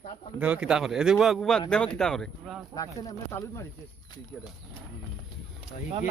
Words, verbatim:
দেখো কিতা করে এই যে উবাক উবাক দেখো কিতা করে লাগছে না আমরা তালুত মারিছে ঠিক আছে